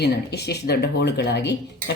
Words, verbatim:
ಇಷ್ಟು ಇಷ್ಟು ದೊಡ್ಡ ಹೋಳುಗಳಾಗಿ